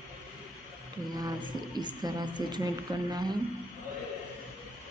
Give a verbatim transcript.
तो यहाँ से इस तरह से ज्वाइंट करना है।